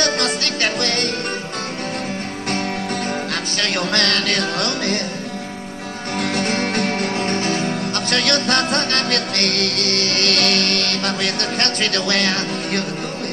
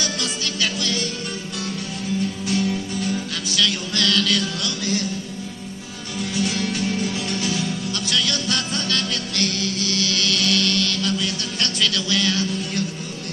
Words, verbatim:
must think that way. I'm sure your mind is lonely. I'm sure your thoughts are not with me, but with the country to where you're going.